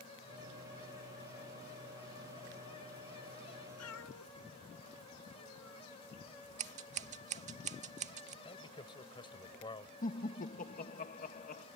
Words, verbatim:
Don't become so accustomed to clown.